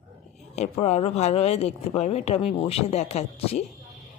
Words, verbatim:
এরপর আরও ভালোভাবে দেখতে পারবে। এটা আমি বসে দেখাচ্ছি।